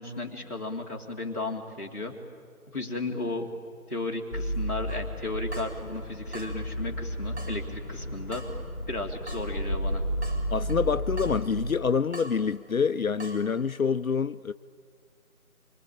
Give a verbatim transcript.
üstünden iş kazanmak aslında beni daha mutlu ediyor. Bu yüzden o teorik kısımlar, yani teorik artı bunu fiziksele dönüştürme kısmı, elektrik kısmında birazcık zor geliyor bana. Aslında baktığın zaman ilgi alanınla birlikte yani yönelmiş olduğun